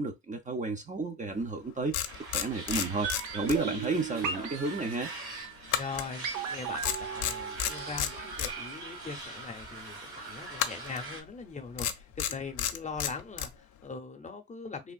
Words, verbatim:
được những cái thói quen xấu gây ảnh hưởng tới sức khỏe này của mình thôi. Thì không biết là bạn thấy như sao về những cái hướng này ha? Rồi, nghe bạn chuyên gia gợi ý chia sẻ này thì mình cũng cảm giác nhẹ nhàng hơn rất là nhiều rồi. Trước đây mình cứ lo lắng là uh, nó cứ lặp đi